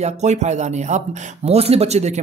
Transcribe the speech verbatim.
या कोई फायदा नहीं। आप मोस्टली बच्चे देखें